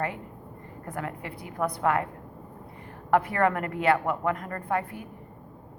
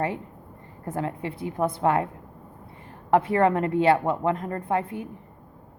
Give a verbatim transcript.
right? Because I'm at fifty plus five. Up here I'm going to be at what, one hundred five feet?